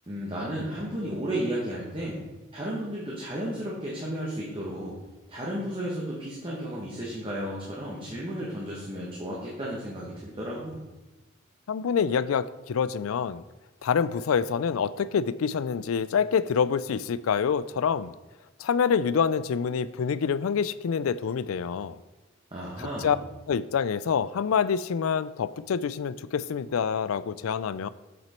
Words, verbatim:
음, 나는 한 분이 오래 이야기할 때 다른 분들도 자연스럽게 참여할 수 있도록 다른 부서에서도 비슷한 경험 있으신가요?처럼 질문을 던졌으면 좋았겠다는 생각이 들더라고. 한 분의 이야기가 길어지면 다른 부서에서는 어떻게 느끼셨는지 짧게 들어볼 수 있을까요? 처럼 참여를 유도하는 질문이 분위기를 환기시키는 데 도움이 돼요. 각자 아하. 입장에서 한마디씩만 덧붙여 주시면 좋겠습니다라고 제안하면